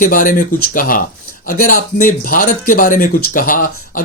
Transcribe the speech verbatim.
के बारे में कुछ कहा, अगर आपने भारत के बारे में कुछ कहा,